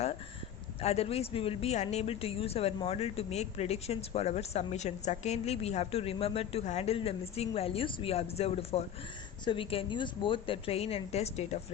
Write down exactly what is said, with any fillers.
otherwise we will be unable to use our model to make predictions for our submission. Secondly, we have to remember to handle the missing values we observed for. So we can use both the train and test data frame.